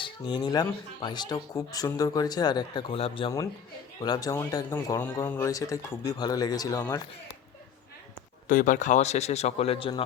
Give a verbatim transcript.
নিয়ে নিলাম। পায়েসটাও খুব সুন্দর করেছে। আর একটা গোলাপ জামুন, গোলাপ জামুনটা একদম গরম গরম রয়েছে, তাই খুবই ভালো লেগেছিলো আমার। তো এবার খাওয়ার শেষে সকলের জন্য